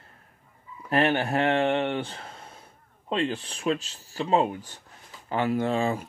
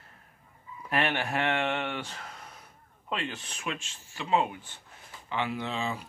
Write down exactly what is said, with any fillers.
and it has, oh, you can switch the modes on the